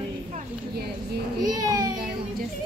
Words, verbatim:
Yeah, yeah, yeah.